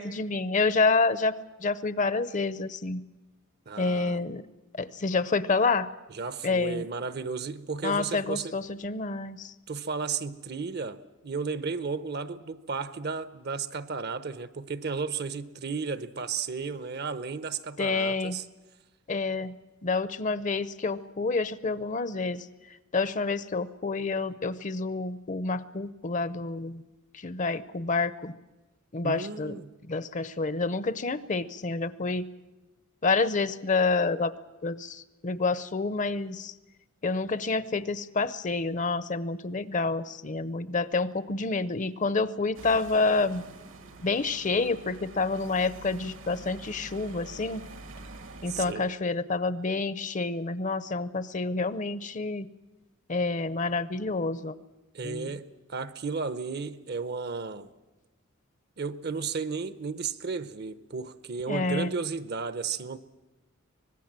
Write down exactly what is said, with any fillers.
de mim. Eu já, já, já fui várias vezes, assim. Ah, É, Você já foi pra lá? já fui, É, maravilhoso. E porque nossa, você, é você, gostoso demais. tu fala assim, trilha, e eu lembrei logo lá do, do Parque da- das Cataratas, né? Porque tem as opções de trilha, de passeio, né? Além das cataratas. Tem. É, da última vez que eu fui, eu já fui algumas vezes. Da última vez que eu fui, eu, eu fiz o, o macuco lá do que vai com o barco embaixo do- Hum, das cachoeiras. Eu nunca tinha feito, sim. Eu já fui várias vezes para lá para o Iguaçu, mas eu nunca tinha feito esse passeio. Nossa, é muito legal, assim, é muito, dá até um pouco de medo. E quando eu fui, tava bem cheio, porque tava numa época de bastante chuva, assim. Então a sei. cachoeira estava bem cheia, mas nossa, é um passeio realmente é, maravilhoso. E, É, aquilo ali é uma. Eu, eu não sei nem, nem descrever, porque é uma é, grandiosidade, assim, uma